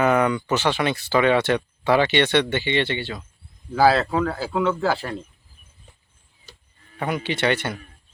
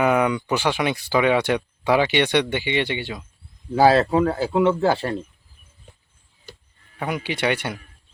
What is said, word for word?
প্রশাসনিক স্তরে আছে, তারা কি এসে দেখে গিয়েছে কিছু? না, এখন এখন অবধি আসেনি। এখন কি চাইছেন?